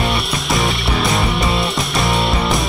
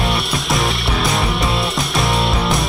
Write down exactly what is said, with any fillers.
(no speech)